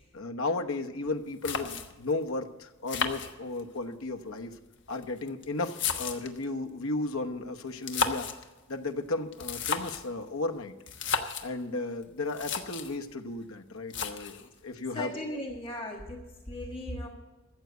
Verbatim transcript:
Uh, nowadays, even people with no worth or no uh, quality of life are getting enough uh, review views on uh, social media that they become uh, famous uh, overnight. And uh, there are ethical ways to do that, right? Uh, if you have Certainly, yeah, it's really, you know,